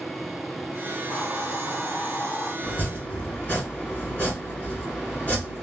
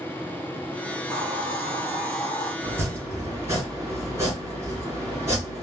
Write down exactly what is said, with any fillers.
(no speech)